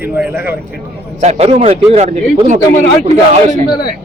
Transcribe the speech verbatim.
sir பருவமழை தீவிரம் அடைஞ்சிருக்கு, பொதுமக்கள்